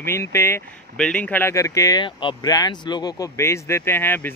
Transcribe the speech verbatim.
ज़मीन पे बिल्डिंग खड़ा करके ब्रांड्स लोगों को बेच देते हैं।